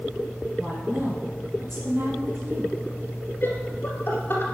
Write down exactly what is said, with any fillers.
Why, no. What's the matter with you?